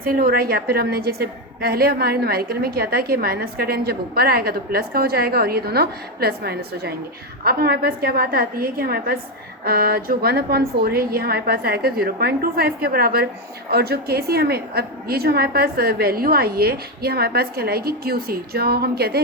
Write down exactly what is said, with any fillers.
Cancel हो रहा है, या फिर हमने जैसे पहले हमारे न्यूमेरिकल में किया था कि माइनस का टेन जब ऊपर आएगा तो प्लस का हो जाएगा और ये दोनों प्लस माइनस हो जाएंगे। अब हमारे पास क्या बात आती है कि हमारे पास जो वन अपॉन फोर है ये हमारे पास आएगा ज़ीरो पॉइंट टू फाइव के बराबर, और जो के सी हमें अब ये जो हमारे पास वैल्यू आई है ये हमारे पास कहलाएगी क्यू सी, जो हम कहते हैं